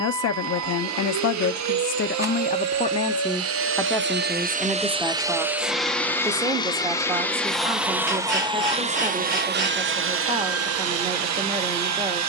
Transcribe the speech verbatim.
No servant with him, and his luggage consisted only of a portmanteau, a dressing case, and a dispatch box. The same dispatch box whose contents he had so carefully studied at the Winchester Hotel upon the night of the murder in the grove.